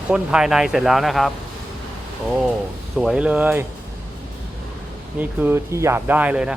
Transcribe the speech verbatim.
พ่นภายในเสร็จแล้วนะครับโอ้สวยเลยนี่คือที่อยากได้เลยนะ